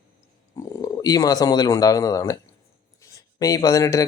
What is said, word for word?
ഈ മാസം മുതൽ ഉണ്ടാകുന്നതാണ്. മെയ് പതിനെട്ടിന്